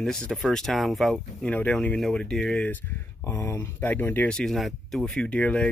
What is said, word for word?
And this is the first time without, you know, they don't even know what a deer is. Um, back during deer season, I threw a few deer legs.